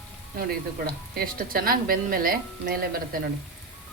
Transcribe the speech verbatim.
ನೋಡಿ ಇದು ಕೂಡ ಎಷ್ಟು ಚೆನ್ನಾಗಿ ಬೆಂದ ಮೇಲೆ ಮೇಲೆ ಬರುತ್ತೆ ನೋಡಿ.